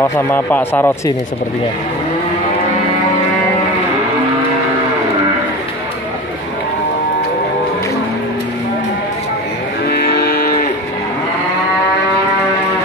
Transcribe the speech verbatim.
sama Pak Sarodji nih sepertinya.